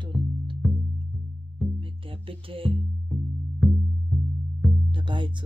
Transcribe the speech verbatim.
und mit der Bitte, dabei zu